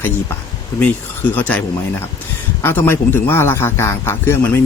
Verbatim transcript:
ขยี้ปากเพื่อนๆคือเข้าใจผมไหมนะครับอ้าวทำไมผมถึงว่าราคากลางพระเครื่องมันไม่